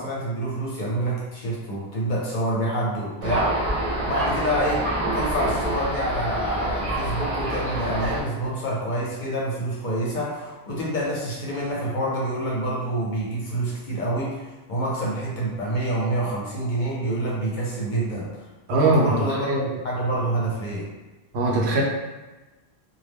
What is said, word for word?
بقى تدّي له فلوس يعمل لك تيشيرت وتبدأ تصوّر بيه حد وبتاع، وبعد كده إيه، ترفع الصور دي على على الفيسبوك وتعمل إعلان sponsor كويس كده بفلوس كويسة، وتبدأ الناس تشتري منّك. الحوار ده بيقول لك برضه بيجيب فلوس كتير أوي، ومكسب الحتّة بيبقى مية ومية وخمسين جنيه، بيقول لك بيكسب جدًا. فدي أنت اه برضه ده برضه حاجة برضه هدف ليّا. اه انت تخيل